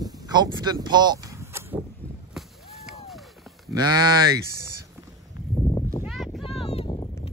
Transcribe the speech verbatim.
Confident pop. Nice.